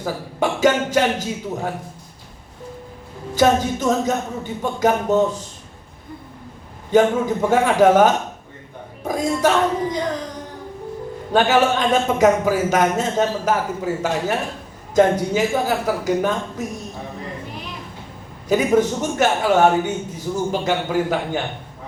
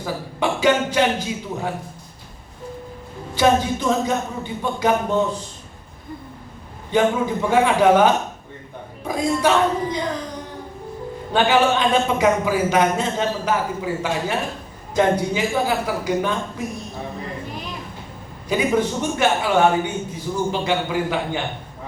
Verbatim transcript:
Pegang janji Tuhan. Janji Tuhan gak perlu dipegang, bos. Yang perlu dipegang adalah perintahnya. Nah, kalau Anda pegang perintahnya dan mentaati perintahnya, janjinya itu akan tergenapi. Amin. Jadi bersyukur gak kalau hari ini disuruh pegang perintahnya?